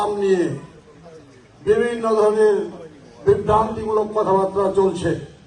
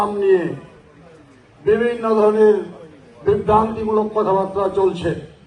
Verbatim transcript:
নিয়ে বিভিন্ন ধরনের বিভ্রান্তিমূলক কথাবার্তা চলছে।